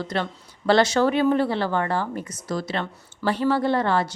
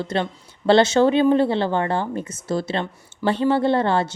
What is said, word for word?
స్తోత్రం. బల శౌర్యములు గలవాడా మీకు స్తోత్రం. మహిమగల రాజా